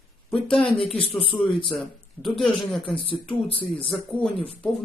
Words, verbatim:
Питання, які стосуються додержання Конституції, законів, повноважень,